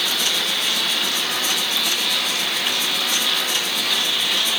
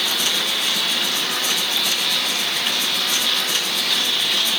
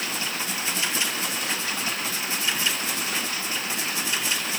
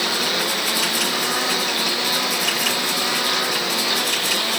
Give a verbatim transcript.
(no speech)